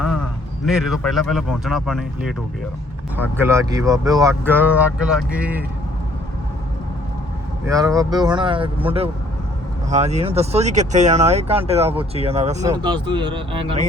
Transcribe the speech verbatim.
ਹਾਂ ਹਨੇਰੇ ਤੋਂ ਪਹਿਲਾਂ ਪਹਿਲਾਂ ਪਹੁੰਚਣਾ ਆਪਾਂ ਨੇ, ਲੇਟ ਹੋ ਗਏ ਯਾਰ। ਅੱਗ ਲੱਗ ਗਈ ਬਾਬੇ, ਉਹ ਅੱਗ ਅੱਗ ਲੱਗ ਗਈ ਯਾਰ ਬਾਬੇ। ਉਹ ਹਨਾ ਮੁੰਡੇ, ਹਾਂ ਜੀ ਦੱਸੋ ਜੀ ਕਿੱਥੇ ਜਾਣਾ? ਇਹ ਘੰਟੇ ਦਾ ਪੁੱਛੀ ਜਾਂਦਾ, ਦੱਸੋ ਦੱਸ ਦੋ ਯਾਰ। ਐਂ